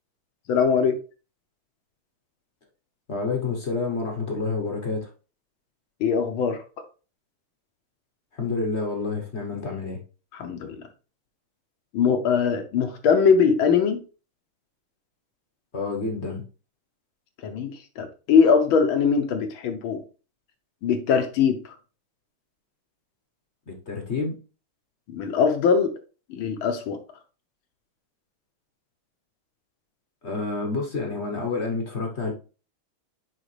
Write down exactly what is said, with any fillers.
السلام عليكم. وعليكم السلام ورحمة الله وبركاته. إيه أخبارك؟ الحمد لله والله في نعمة، انت عامل ايه؟ الحمد لله. م آآ مهتم بالأنمي؟ اه جدا. جميل. طب إيه أفضل أنمي أنت بتحبه بالترتيب؟ بالترتيب. من الأفضل للأسوأ. آه بص يعني وانا اول انمي اتفرجت